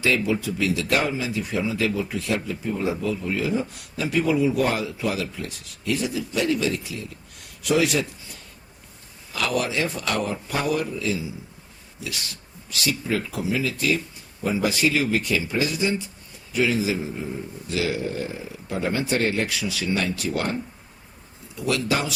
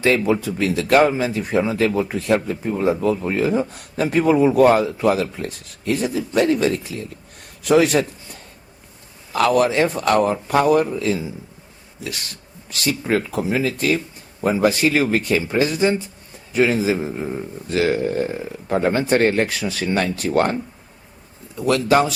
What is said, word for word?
able to be in the government, if you are not able to help the people that vote for you, then people will go out to other places. He said it very, very clearly. So he said, our, F, our power in this Cypriot community, when Vasiliou became president, during the, the parliamentary elections in ninety-one, went down